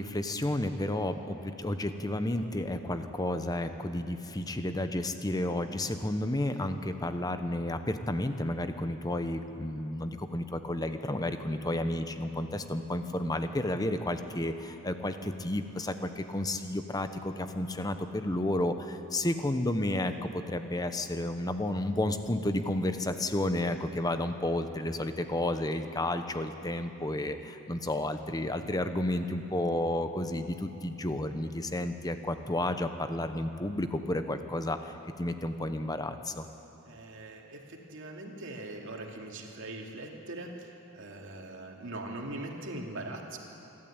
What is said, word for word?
Riflessione, però ob- oggettivamente è qualcosa, ecco, di difficile da gestire oggi. Secondo me anche parlarne apertamente, magari con i tuoi, mh, non dico con i tuoi colleghi, però magari con i tuoi amici, in un contesto un po' informale, per avere qualche, eh, qualche tip, sai, qualche consiglio pratico che ha funzionato per loro, secondo me, ecco, potrebbe essere una buon- un buon spunto di conversazione, ecco, che vada un po' oltre le solite cose, il calcio, il tempo e non so, altri, altri argomenti un po' così di tutti i giorni. Ti senti, ecco, a tuo agio a parlarne in pubblico oppure qualcosa che ti mette un po' in imbarazzo? Ehm, effettivamente ora che mi ci fai riflettere, ehm, no, non mi mette in imbarazzo